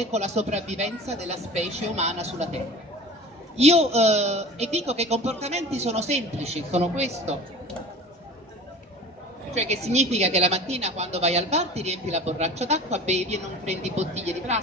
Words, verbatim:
con la sopravvivenza della specie umana sulla Terra. Io eh, e dico che i comportamenti sono semplici, sono questo, cioè che significa che la mattina quando vai al bar ti riempi la borraccia d'acqua, bevi e non prendi bottiglie di plastica.